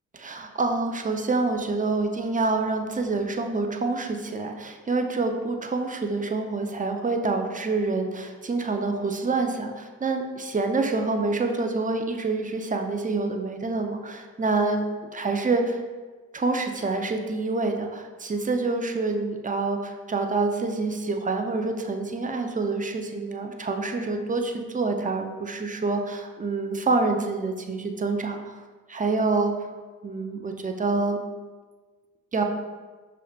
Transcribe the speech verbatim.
呃，首先我觉得我一定要让自己的生活充实起来，因为只有不充实的生活才会导致人经常的胡思乱想。那闲的时候没事儿做，就会一直一直想那些有的没的的嘛，那还是充实起来是第一位的。其次就是你要找到自己喜欢或者说曾经爱做的事情，你要尝试着多去做它，而不是说，嗯，放任自己的情绪增长。还有，嗯，我觉得要